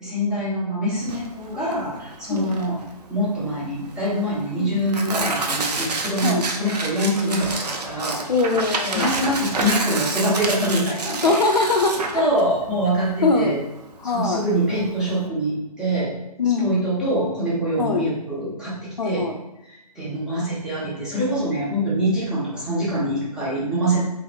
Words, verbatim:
先代の豆すね子がそのもっと前にだいぶ前ににじゅうねんぐらいの話での子猫をよんするんだったからなんとなく子猫の育て方みたいなともう分かってて、うん、すぐにペットショップに行ってスポイトと子猫用のミルク買ってきて、うん、で飲ませてあげてそれこそね本当ににじかんとかさんじかんにいっかい飲ませて